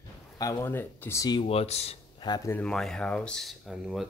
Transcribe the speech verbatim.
I wanted to see what's happening in my house and what